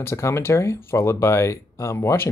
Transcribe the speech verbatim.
It's a commentary followed by um, watching.